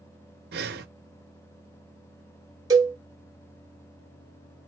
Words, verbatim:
(no speech)